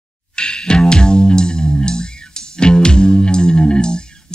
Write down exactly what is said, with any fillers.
(no speech)